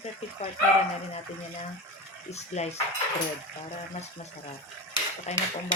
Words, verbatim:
Second part, meron na rin natin yan na sliced bread para mas masarap. So, kaya na pong